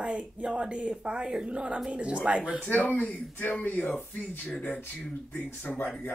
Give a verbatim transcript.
like y'all did fire. You know what I mean? It's just well, like. Well, tell me, tell me a feature that you think somebody got